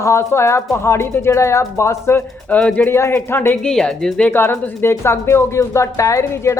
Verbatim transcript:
ਹਾਦਸਾ ਹੋਇਆ ਪਹਾੜੀ ਤੇ ਜਿਹੜਾ ਆ ਬੱਸ ਜਿਹੜੀ ਆ ਹੇਠਾਂ ਡਿੱਗ ਗਈ ਆ, ਜਿਸ ਦੇ ਕਾਰਨ ਤੁਸੀਂ ਦੇਖ ਸਕਦੇ ਹੋ ਕਿ ਉਸ ਦਾ ਟਾਇਰ ਵੀ ਜਿਹੜਾ